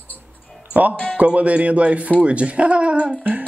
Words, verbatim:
Ó, com a bandeirinha do iFood.